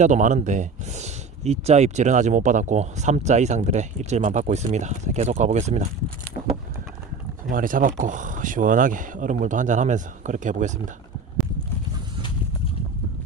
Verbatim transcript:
자도 많은데 이 자 입질은 아직 못 받았고 삼 자 이상들의 입질만 받고 있습니다. 자, 계속 가보겠습니다. 두 마리 잡았고 시원하게 얼음물도 한잔 하면서 그렇게 해보겠습니다.